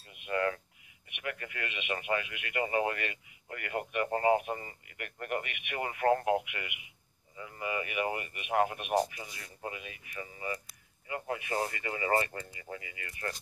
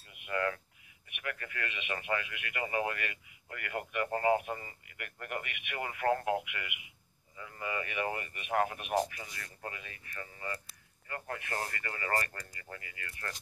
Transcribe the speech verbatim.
because um, it's a bit confusing sometimes because you don't know whether, you, whether you're hooked up or not, and they, they've got these to and from boxes, and, uh, you know, there's half a dozen options you can put in each, and uh, you're not quite sure if you're doing it right when, you, when you're new to it.